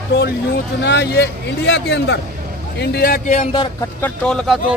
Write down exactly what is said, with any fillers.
toll यूं चुना, ये इंडिया के अंदर इंडिया के अंदर खटखट टोल का जो